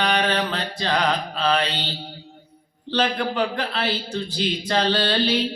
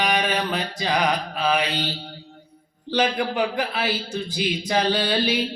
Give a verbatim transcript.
मजा आई लगबग आई तुझी चालली